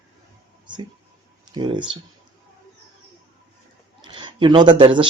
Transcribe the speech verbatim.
See, you erased it. You know that there is a